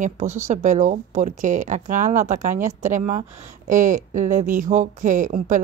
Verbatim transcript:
Mi esposo se peló porque acá la tacaña extrema eh, le dijo que un pelado